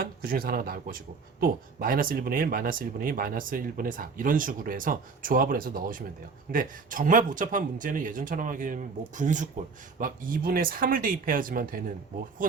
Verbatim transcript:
그 중에서 하나가 나올 것이고, 또 마이너스 일분의 일, 마이너스 일분의 이, 마이너스 일분의 사 이런 식으로 해서 조합을 해서 넣으시면 돼요. 근데 정말 복잡한 문제는 예전처럼 하기에는 뭐 분수꼴 막 이분의 삼을 대입해야지만 되는, 뭐 혹은